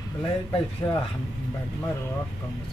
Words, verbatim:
Belai baik saya hampir marah kamu